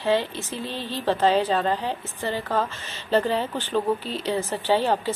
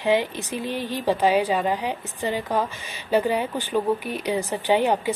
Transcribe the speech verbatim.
है, इसीलिए ही बताया जा रहा है। इस तरह का लग रहा है कुछ लोगों की सच्चाई आपके